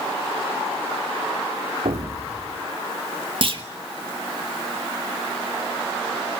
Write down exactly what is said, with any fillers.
(no speech)